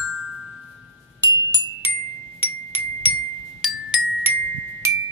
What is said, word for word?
(no speech)